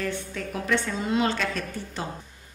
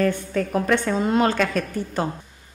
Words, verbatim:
Este, cómprese un molcajetito.